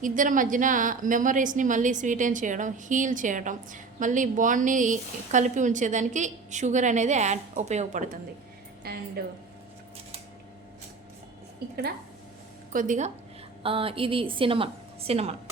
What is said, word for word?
ఇద్దరి మధ్యన మెమరీస్ని మళ్ళీ స్వీటెన్ చేయడం, హీల్ చేయడం, మళ్ళీ బాండ్ని కలిపి ఉంచేదానికి షుగర్ అనేది యాడ్ ఉపయోగపడుతుంది. అండ్ ఇక్కడ కొద్దిగా ఇది సినమన్ సినమన్